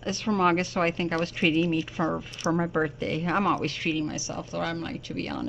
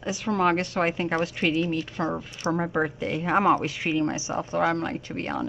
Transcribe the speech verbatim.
It's from August, so I think I was treating me for, for my birthday. I'm always treating myself, though, I'm like, to be honest.